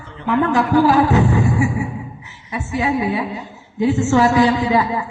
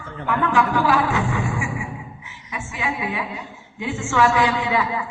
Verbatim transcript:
Mama nggak kuat. Kasihan ya. Jadi sesuatu yang tidak